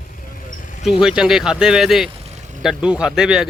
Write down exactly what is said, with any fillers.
ਚੂਹੇ ਚੰਗੇ ਖਾਦੇ ਵੇ ਇਹਦੇ, ਡੱਡੂ ਖਾਦੇ ਵੇ